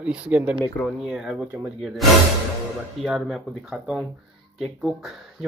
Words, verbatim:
इसके अंदर मैकरोनी है और वो चम्मच गिर देगा। बाकी यार मैं आपको दिखाता हूँ कि कुक जो